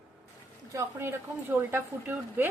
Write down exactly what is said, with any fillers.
যখন এরকম ঝোলটা ফুটে উঠবে